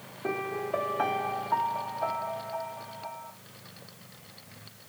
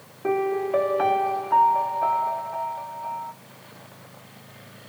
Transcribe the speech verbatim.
(no speech)